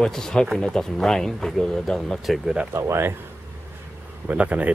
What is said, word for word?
We're just hoping it doesn't rain because it doesn't look too good up that way. We're not going to hit